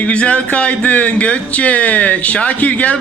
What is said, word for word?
Güzel kaydın Gökçe. Şakir gel